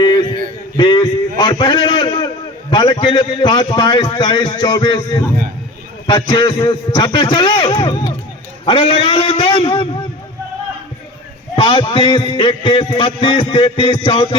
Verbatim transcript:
बीस और पहले राउंड बालक के लिए पांच बाईस तेईस चौबीस पच्चीस छब्बीस चलो अरे लगा लो तुम पाँच तीस इकतीस बत्तीस तैतीस चौंतीस